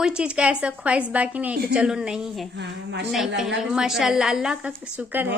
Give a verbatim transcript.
कोई चीज का ऐसा ख्वाहिश बाकी नहीं है कि चलो नहीं है। हाँ, नहीं पहने। माशाल्लाह अल्लाह का शुक्र है।